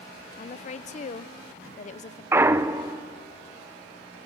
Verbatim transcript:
I'm afraid, too, that it was a